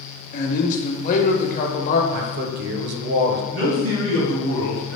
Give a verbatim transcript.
An instant later, the carpal tunnel, my foot gear was in water. No theory of the world